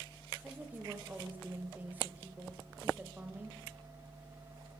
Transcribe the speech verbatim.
as if he was always doing things so people could check on me.